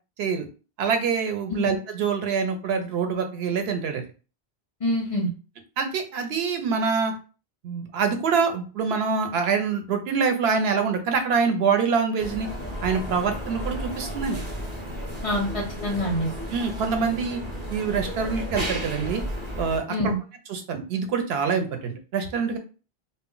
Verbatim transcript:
చేయరు. అలాగే ఇప్పుడు హ్మ్. లలిత జ్యువెల్లరీ ఆయన కూడా రోడ్డు పక్కకెళ్ళే తింటాడండి. హుహు. అంటే అది మన హ్మ్, అది కూడా ఇప్పుడు మనం ఆయన రొటీన్ లైఫ్‌లో ఆయన ఎలా ఉండడు. కానీ అక్కడ ఆయన బాడీ లాంగ్వేజ్‌ని, ఆయన ప్రవర్తన కూడా చూపిస్తుందండి. అవును. ఖచ్చితంగా అండి. హ్మ్. కొంతమంది ఈ రెస్టారెంట్‌లకెళ్తారు కదండీ! ఆహ్, అక్కడ హ్మ్. కూడా నేను చూస్తాను. ఇది కూడా చాలా ఇంపార్టెంట్. రెస్టారెంట్‌కి